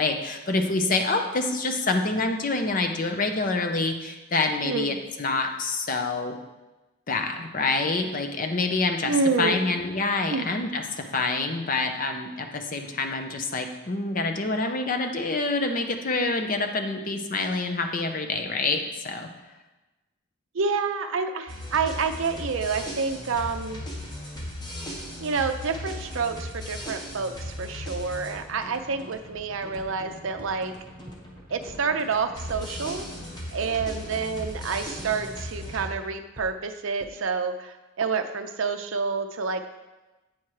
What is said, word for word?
Right? But if we say, "Oh, this is just something I'm doing and I do it regularly," then maybe Mm. it's not so bad, right? Like, and maybe I'm justifying, Mm. and yeah, I Mm. am justifying, but, um, at the same time, I'm just like, "Mm, gotta do whatever you gotta do to make it through and get up and be smiley and happy every day," right? So Yeah, I I I get you. I think, um you know, different strokes for different folks for sure. I, I think with me, I realized that like it started off social and then I started to kind of repurpose it. So it went from social to like